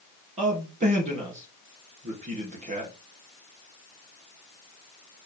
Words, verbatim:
"Abandon us," repeated the cat.